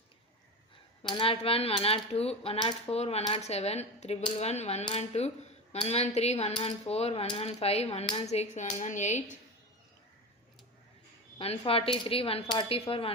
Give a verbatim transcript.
one oh one, one oh two, one oh four, one oh seven, triple one, one one two, one one three, one one four, one one five, one one six, one one eight, one forty-three, one forty-four,